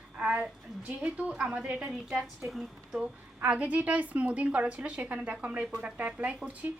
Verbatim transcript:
আর যেহেতু আমাদের এটা রিটাচ টেকনিক, তো আগে যেটা স্মুদিং করা ছিল সেখানে দেখো আমরা এই প্রোডাক্টটা অ্যাপ্লাই করছি,